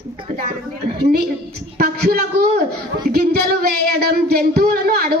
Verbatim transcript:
పక్షులకు గింజలు వేయడం, జంతువులను అడవు